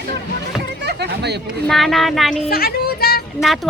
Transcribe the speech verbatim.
नाना नानी नातू